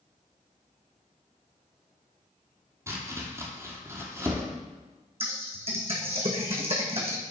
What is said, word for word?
(no speech)